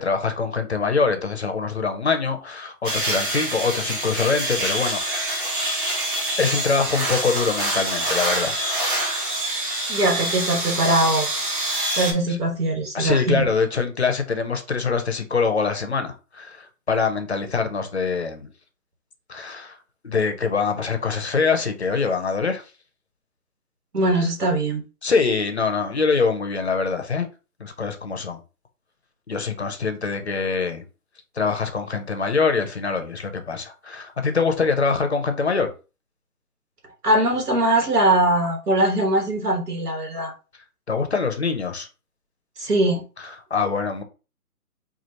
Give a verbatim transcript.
trabajas con gente mayor, entonces algunos duran un año, otros duran cinco, otros incluso veinte, pero bueno, es un trabajo un poco duro mentalmente, la verdad. Ya, que hay que estar preparado para estas situaciones. Sí, claro, de hecho en clase tenemos tres horas de psicólogo a la semana para mentalizarnos de, de que van a pasar cosas feas y que, oye, van a doler. Bueno, eso está bien. Sí, no, no, yo lo llevo muy bien, la verdad, ¿eh? Las cosas como son. Yo soy consciente de que trabajas con gente mayor y al final, oye, es lo que pasa. ¿A ti te gustaría trabajar con gente mayor? A mí me gusta más la población más infantil, la verdad. ¿Te gustan los niños? Sí. Ah, bueno.